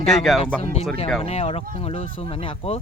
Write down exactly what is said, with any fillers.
Gay ka, baka mo sorry ka. Mana orang tengok lu so mana aku